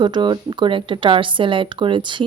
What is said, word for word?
ছোট করে একটা টার্সেল অ্যাড করেছি।